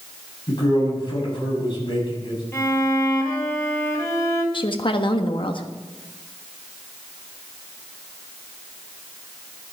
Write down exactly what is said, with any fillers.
The girl in front of her was making it. She was quite alone in the world.